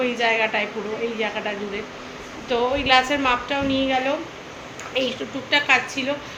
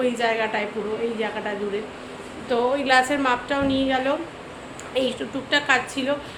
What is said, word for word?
ওই জায়গাটায় পুরো এই জায়গাটা জুড়ে। তো ওই গ্লাসের মাপটাও নিয়ে গেল, এই টুকটাক কাজ ছিল।